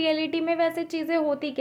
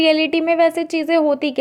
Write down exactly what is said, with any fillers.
reality में वैसे चीज़ें होती